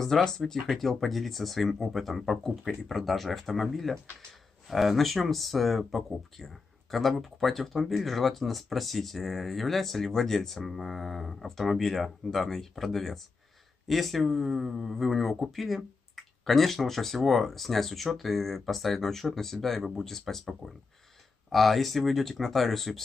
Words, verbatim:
Здравствуйте, хотел поделиться своим опытом покупки и продажи автомобиля. Начнем с покупки. Когда вы покупаете автомобиль, желательно спросить, является ли владельцем автомобиля данный продавец. И если вы у него купили, конечно, лучше всего снять с учета и поставить на учет на себя, и вы будете спать спокойно. А если вы идете к нотариусу и